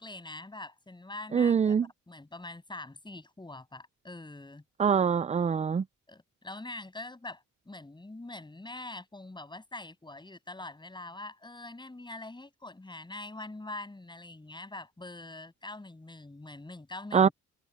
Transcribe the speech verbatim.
เลยนะ แบบฉันว่าอืน่าจะแบม บเหมือนประมาณ สามสี่ ขวบอะ เออ เออ ๆ เออ แล้วนางก็แบบเหมือน เหมือนแม่คงแบบว่าใส่หัวอยู่ตลอดเวลาว่า "เออ เนี่ยมีอะไรให้กดหานายวัน ๆ" อะไรอย่างเงี้ย แบบเบอร์ เก้าหนึ่งหนึ่ง เหมือน หนึ่งเก้าหนอึ๋ง อ